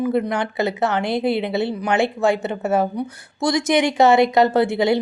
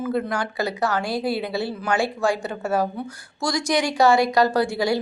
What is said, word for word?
நாட்களுக்கு அநேக இடங்களில் மழைக்கு வாய்ப்பிருப்பதாகவும், புதுச்சேரி, காரைக்கால் பகுதிகளில்